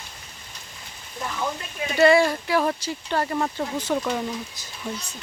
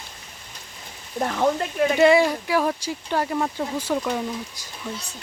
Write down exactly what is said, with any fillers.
এটা হচ্ছে একটু আগে মাত্র গোসল করানো হচ্ছে হয়েছে।